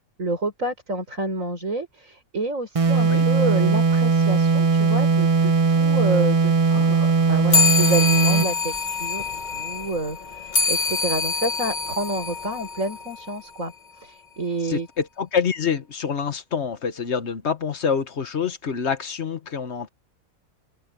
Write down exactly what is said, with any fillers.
le repas que tu es en train de manger et aussi un peu, Oui. heu, l'appréciation, tu vois, de de tout, heu, de tout, enfin voilà, des aliments, de la texture, du goût, heu et cetera. Donc ça, ça prendre un repas en pleine conscience, quoi C'est et être focalisé sur l'instant, en fait, c'est-à-dire de ne pas penser à autre chose que l'action qu'on est en